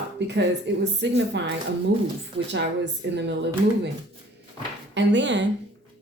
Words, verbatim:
because it was signifying a move, which I was in the middle of moving. And then